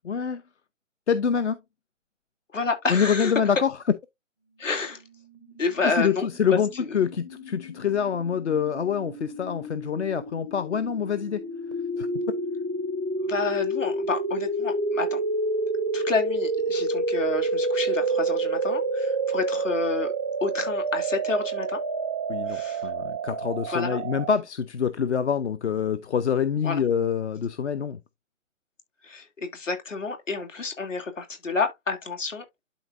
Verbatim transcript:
Ouais, peut-être demain, hein. Voilà. On y revient demain, d'accord? Et Ça, c'est bah, le tru non, c'est le bon parce truc que que qui t que tu te réserves en mode, heu: «Ah ouais, on fait ça en fin de journée, après on part». Ouais, non, mauvaise idée. Bah, non, hein, ben, honnêtement, mais attends, toute la nuit, j'ai donc, heu, je me suis couchée vers trois heures du matin pour être, heu, au train à sept heures du matin. Oui, non, enfin, quatre heures de sommeil, Voilà, même pas puisque tu dois te lever avant donc heu, trois heures et demie, voilà, heu, de sommeil, non. exactement et en plus, on est reparti de là, attention,